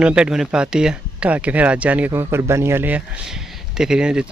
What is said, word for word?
भेड मैंने पाती है ढा के फिर अज आने कुर्बानी वाले है तो फिर